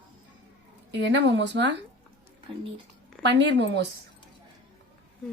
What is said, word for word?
இது என்ன மோமோஸ்மா? பன்னீர் பன்னீர் மோமோஸ்.